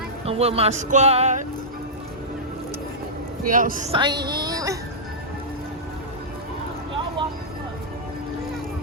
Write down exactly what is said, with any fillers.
I'm with my squad. You know what I'm saying?